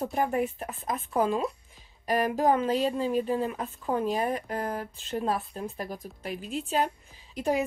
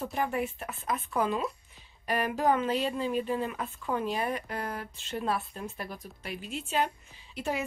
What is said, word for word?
to prawda jest z Askonu. Byłam na jednym, jedynym Askonie, trzynastym, z tego co tutaj widzicie. I to jest